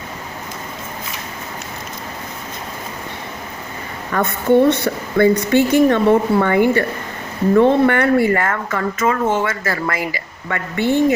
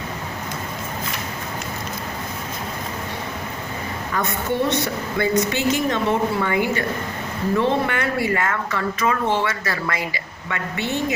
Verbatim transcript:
Of course, when speaking about mind, no man will have control over their mind, but being